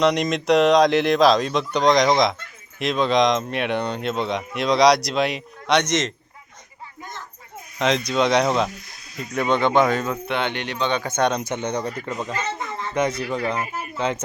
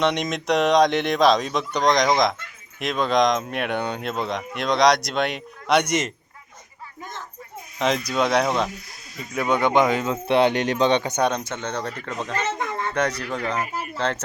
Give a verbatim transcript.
निमित्त आलेले भावी भक्त बघा हो का, हे बघा मॅडम, हे बघा हे बघा आजीबाई, आजी आजी बघा हो का, इकडे बघा भावी भक्त आलेले बघा, कसा आराम चाललाय बघा, तिकडे बघा दाजी बघा काय